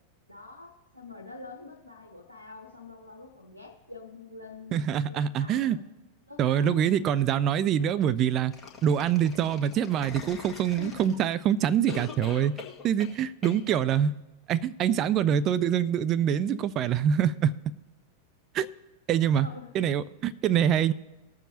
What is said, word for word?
Đó, xong rồi nó lớn mất vai của tao, xong lâu lâu nó còn gác chân lên đầu mình. Nó Trời ơi, lúc ấy thì còn dám nói gì nữa, bởi vì là đồ ăn thì cho mà chép bài thì cũng không không không không, không chắn gì cả. Trời ơi, đúng kiểu là ánh, ánh sáng của đời tôi tự dưng tự dưng đến chứ có phải là. Ê, nhưng mà cái này cái này hay